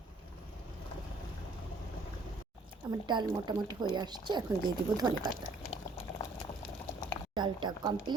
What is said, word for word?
আমার ডাল মোটামুটি হয়ে আসছে, এখন দিয়ে দেবো ধনেপাতা। ডালটা কমপ্লিট।